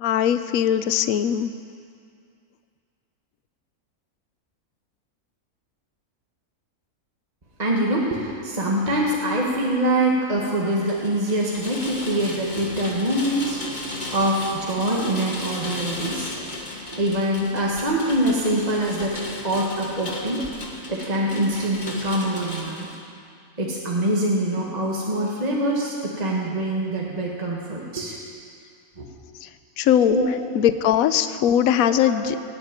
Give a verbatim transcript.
I feel the same. And you know, sometimes I feel like uh, food is the easiest way to create the little moments of joy in an ordinary days. Even uh, something as simple as that hot cup of tea that can instantly calm your mind. It's amazing, you know, how small flavors can bring that big comfort. True, because food has a